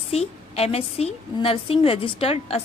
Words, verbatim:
C, M S C, nursing registered